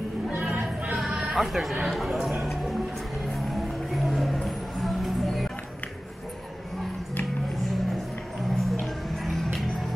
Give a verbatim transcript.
Arthur's in there.